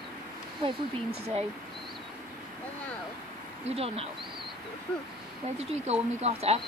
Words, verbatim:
Where have we been today? I don't know. You don't know? Where did we go when we got up?